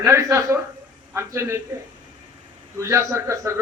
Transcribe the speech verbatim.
फडणवीस असो आमचे नेते तुझ्यासारखं सगळं